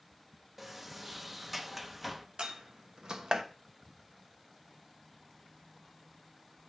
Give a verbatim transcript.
(no speech)